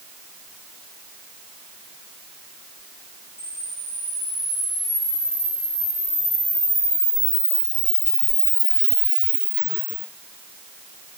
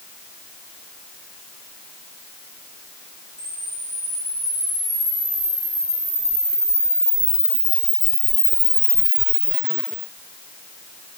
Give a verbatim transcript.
(no speech)